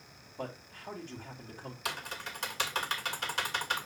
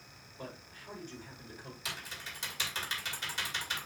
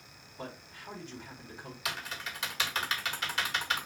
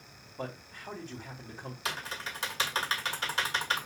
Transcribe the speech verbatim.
But how did you happen to come...